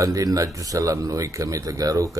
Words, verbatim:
Andin na Diyos alam no'y kami tagaro